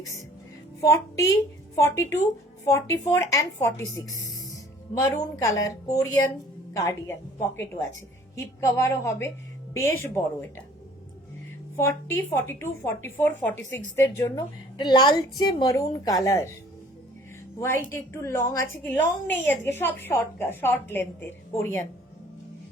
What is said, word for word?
forty, forty-two, forty-four and forty-six. Maroon color Korean cardigan, pocket আছে, hip cover ও হবে, বেশ বড় এটা। forty, forty-two, forty-four, forty-six দের জন্য লালচে maroon color, হোয়াইট একটু লং আছে, কি লং নেই আজকে, সব শর্ট শর্ট লেন্থের কোরিয়ান।